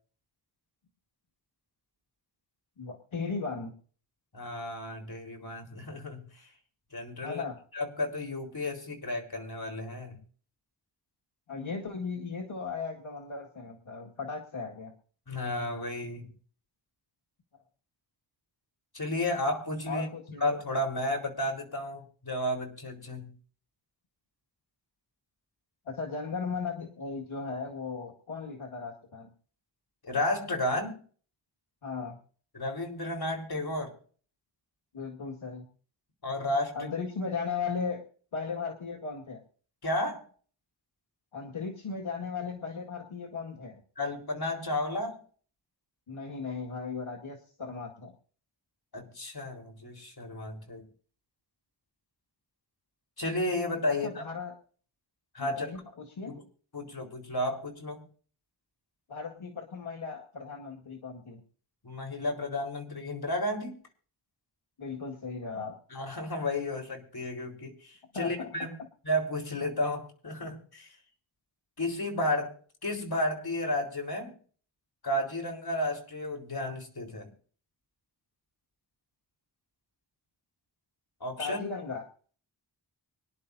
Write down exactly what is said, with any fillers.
टेढ़ी बांध। हाँ डेयरी बांस। जनरल है ना। नॉलेज आपका तो यूपीएससी क्रैक करने वाले हैं। हाँ, ये तो ये, ये तो आया एकदम अंदर से, मतलब फटाक से आ गया। हाँ वही। चलिए आप पूछ और लिए, पूछिए। थोड़ा थोड़ा मैं बता देता हूँ जवाब अच्छे अच्छे। अच्छा, जनगण मन अधि- जो है वो कौन लिखा था राष्ट्रगान? राष्ट्रगान हाँ, रविंद्रनाथ टैगोर। बिल्कुल सही। और अंतरिक्ष राष्ट्रगीत। में जाने वाले पहले भारतीय कौन थे? क्या? अंतरिक्ष में जाने वाले पहले भारतीय कौन थे? कल्पना चावला। नहीं नहीं भाई, वो राजेश शर्मा था। अच्छा राजेश शर्मा थे। चलिए ये बताइए अच्छा, ना। भारत। हाँ बताइए, चलो। पूछिए। पूछ पूछ लो पूछ लो आप पूछ लो। भारत की प्रथम महिला प्रधानमंत्री कौन थी? महिला प्रधानमंत्री इंदिरा गांधी। बिल्कुल सही जवाब। हाँ वही हो सकती है क्योंकि। चलिए मैं मैं पूछ लेता हूँ। किसी भारत किस भारतीय राज्य में काजीरंगा राष्ट्रीय उद्यान स्थित है? ऑप्शन। काजीरंगा।